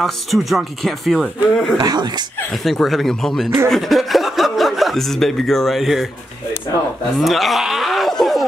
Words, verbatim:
Alex is too drunk, he can't feel it. Alex, I think we're having a moment. This is baby girl right here. No, that's not. No!